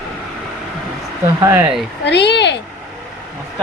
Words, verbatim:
मस्त आहे. अरे मस्त